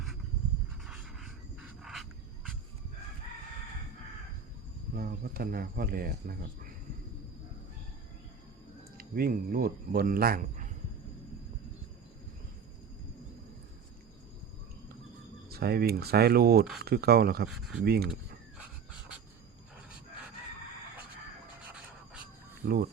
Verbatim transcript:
เราพัฒนาพ่อแหล่นะครับวิ่งลูดบนล่างสายวิ่งสายลูดคือเก่าแล้วครับวิ่งลูด